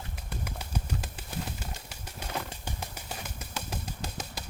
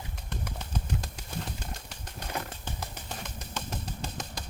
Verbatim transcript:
(no speech)